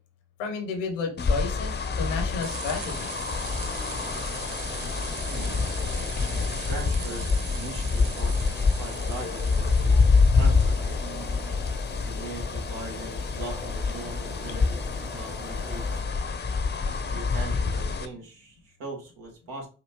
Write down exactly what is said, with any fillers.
from individual choices to national strategies. Transfer initiatives like guided transfer begin providing documentation related to conflict. The tangible evidence shows what's possible.